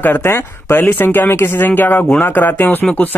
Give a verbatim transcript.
करते हैं, पहली संख्या में किसी संख्या का गुणा कराते हैं, उसमें कुछ